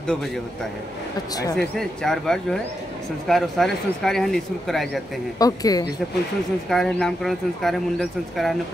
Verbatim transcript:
दो बजे होता है। अच्छा। ऐसे ऐसे चार बार जो है संस्कार, और सारे संस्कार यहाँ निःशुल्क कराए जाते हैं। ओके। जैसे कुलसुम संस्कार है, नामकरण संस्कार है, मुंडन संस्कार है,